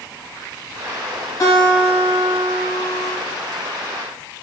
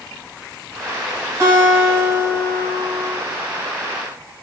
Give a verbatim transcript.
(no speech)